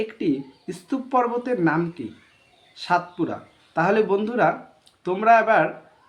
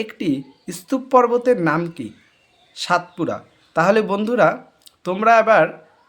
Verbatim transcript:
একটি স্তূপ পর্বতের নাম কি? সাতপুরা। তাহলে বন্ধুরা তোমরা এবার